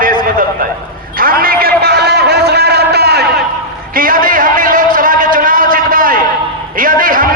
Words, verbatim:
देश बदलता है। हमने के पहले घोषणा रहता है कि यदि हमने लोकसभा के चुनाव जीतवाए, यदि हम